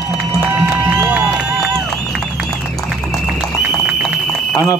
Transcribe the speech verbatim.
Она